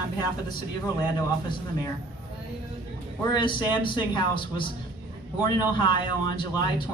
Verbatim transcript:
On behalf of the City of Orlando, Office of the Mayor, whereas Sam Singhouse was born in Ohio on July twentieth,